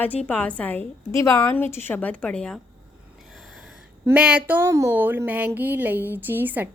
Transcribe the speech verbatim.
ਜੀ ਪਾਸ ਆਏ, ਦੀਵਾਨ ਵਿੱਚ ਸ਼ਬਦ ਪੜ੍ਹਿਆ। ਮੈਂ ਤੋਂ ਮੋਲ ਮਹਿੰਗੀ ਲਈ ਜੀ ਸੱਟ